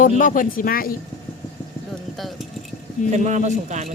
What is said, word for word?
คนบ่เพิ่นสิมาอีกโดนเติบเพิ่นมาประสบการณ์